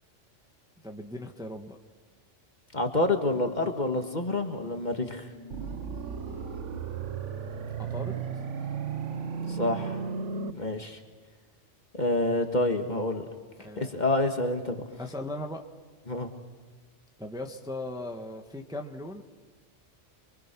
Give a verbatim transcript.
طب اديني اختيارات بقى. عطارد ولا الأرض ولا الزهرة ولا المريخ؟ عطارد. صح. ماشي. آه طيب هقول لك اس... اه اسأل انت بقى. اسال انا بقى. آه. طب يا اسطى، في كام لون